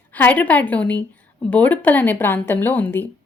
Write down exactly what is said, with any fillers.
హైదరాబాద్లోని బోడుప్పల్ అనే ప్రాంతంలో ఉంది.